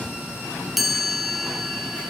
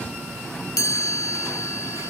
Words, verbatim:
(no speech)